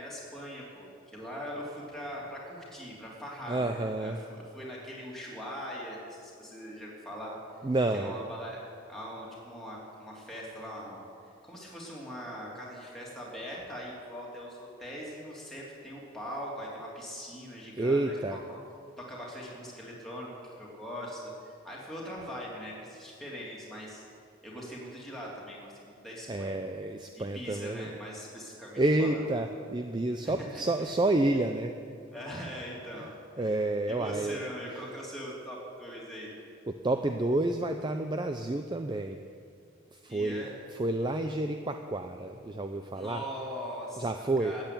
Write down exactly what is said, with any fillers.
a Espanha, pô, que lá eu fui pra, pra curtir, pra farrar, né? Aí eu Aham. fui, eu fui naquele Ushuaia, não sei se você já ouviu falar, que é uma, Não. bala- é uma- tipo uma, uma festa lá, como se fosse uma casa de festa aberta, aí em volta é os hotéis e no centro tem um palco, aí tem uma piscina gigante, aí Eita. toca, toca bastante música eletrônica, que eu gosto. Aí foi outra vibe, né? Coisas diferentes, mas eu gostei muito de lá também, gostei muito da Espanha. É, Espanha Ibiza, né? também. Mais especificamente falando. Eita, Ibiza. Só, só, só ilha, né? É, então. É, E você, uai. meu amigo, qual que é o seu top dois aí? O top dois vai estar no Brasil também. E Foi, é. foi lá em Jericoacoara. Já ouviu falar? Já Nossa, foi? cara.